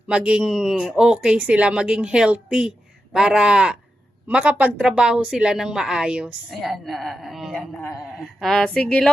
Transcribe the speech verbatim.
maging okay sila, maging healthy para makapagtrabaho sila ng maayos. Ayan na, uh, ayan na. Uh, sige,